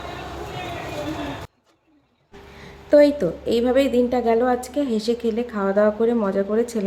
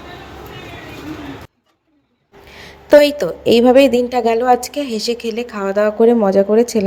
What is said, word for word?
তো এই তো এইভাবেই দিনটা গেল আজকে, হেসে খেলে খাওয়া দাওয়া করে মজা করে ছেলে